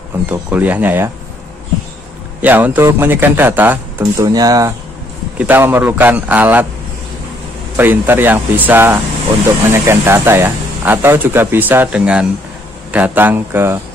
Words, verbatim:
untuk kuliahnya ya. Ya, untuk menyekan data tentunya kita memerlukan alat printer yang bisa untuk menyekan data ya, atau juga bisa dengan datang ke